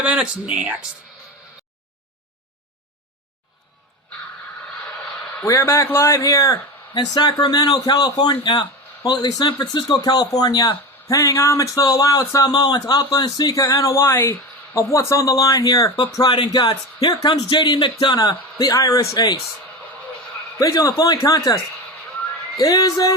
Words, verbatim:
minutes next. We are back live here in Sacramento, California, well, San Francisco, California, paying homage to the Wild Samoans, Alpha and Sika and Hawaii, of what's on the line here, but pride and guts. Here comes J D McDonough, the Irish ace. Ladies and gentlemen, the following contest is a